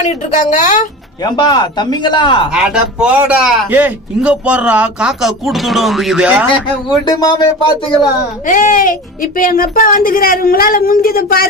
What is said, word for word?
பண்ணிட்டு இருக்காங்க. ஏம்பா தம்பிங்களா, அட போடா. ஏ இங்க போறா, காக்கா கூட்டத்தோட வந்துக்குது. விடுமாவே பாத்துக்கலாம். ஏய் இப்ப எங்க அப்பா வந்துக்கிறாரு, உங்களால முடிஞ்சது பாரு.